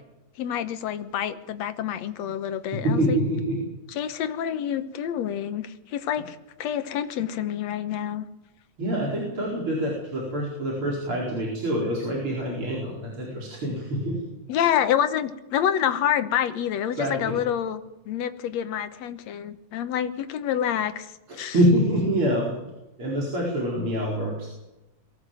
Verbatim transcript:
he might just like bite the back of my ankle a little bit. And I was like, Jason, what are you doing? He's like, pay attention to me right now. Yeah, it wasn't it wasn't a hard bite either. It was just like a little nip to get my attention. And I'm like, you can relax.